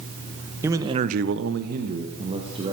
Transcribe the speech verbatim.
Human energy will only hinder it unless directed.